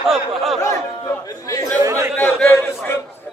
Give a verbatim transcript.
Hoppa, hoppa.